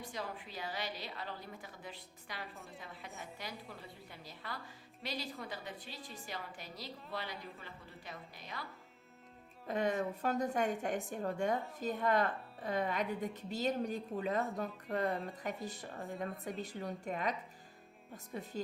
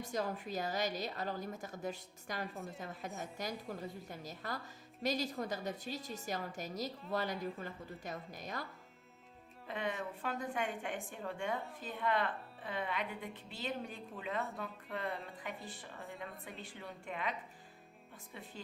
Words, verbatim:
سيروم شويه غالي الوغ اللي ما تقدرش تستعمل الفوندو تاع وحدها تان تكون ريزولتا مليحه. مي اللي تكون تقدر تشري تشري سيروم تانيك. فوالا ندير لكم لا فوتو تاعو هنايا. أه والفوندو تاعي تاع استي لودر فيها أه عدد كبير من لي كولور دونك أه ما تخافيش اذا ما تصيبيش اللون تاعك باسكو فيه